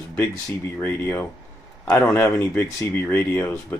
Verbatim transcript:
Big C B radio. I don't have any Big C B radios, but